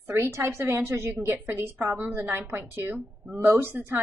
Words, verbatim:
three types of answers you can get for these problems in nine point two. Most of the time,